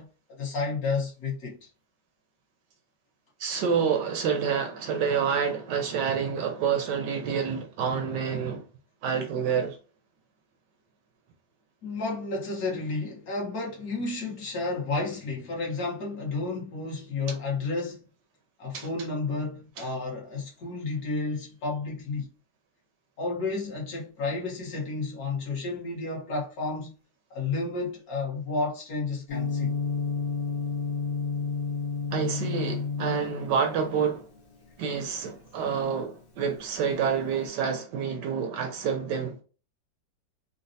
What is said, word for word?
the sign does with it. So should I, should I avoid uh, sharing a personal detail online altogether? Not necessarily, uh, but you should share wisely. For example, uh, don't post your address, a phone number, or uh, school details publicly. Always uh, check privacy settings on social media platforms, uh, limit uh, what strangers can see. I see. And what about this uh, website always ask me to accept them?